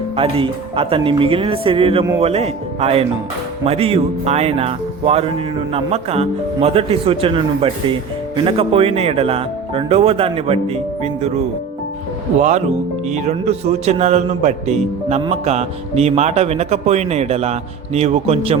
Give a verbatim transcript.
అది అతన్ని మిగిలిన శరీరము వలె ఆయను. మరియు ఆయన వారు నిన్ను నమ్మక మొదటి సూచనను బట్టి వినకపోయిన ఎడల రెండవ దాన్ని బట్టి విందురు. వారు ఈ రెండు సూచనలను బట్టి నమ్మక నీ మాట వినకపోయిన ఎడల నీవు కొంచెం